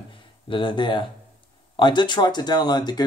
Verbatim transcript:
da, da, da. I did try to download the Google